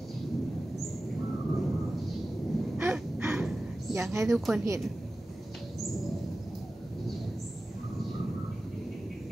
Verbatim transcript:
อยากให้ทุกคนเห็น